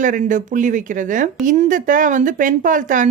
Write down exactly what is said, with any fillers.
ரெண்டு புள்ளி வைக்கிறது. இந்த த வந்து பெண்பால் தான்